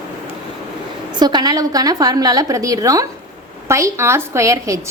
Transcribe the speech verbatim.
So கன அளவுக்கான ஃபார்முலாவில் பிரதியிடுறோம். By R square H.